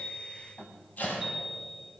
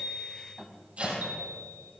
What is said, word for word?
(no speech)